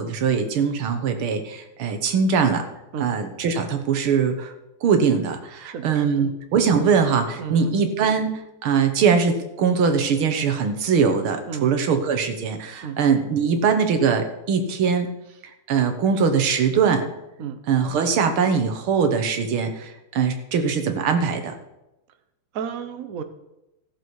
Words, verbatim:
有的时候也经常会被，呃，侵占了，嗯。呃，至少它不是固定的。是的是的。嗯，我想问哈，你嗯。一般，呃，既然是工作的时间是很自由的，除嗯。了授课时间，嗯。呃，你一般的这个一天，呃，工作的时段，嗯。呃，和下班以后的时间，呃，这个是怎么安排的？嗯，我